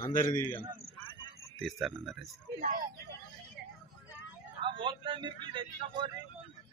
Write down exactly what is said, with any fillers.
అందరిది తీస్తాను అందరి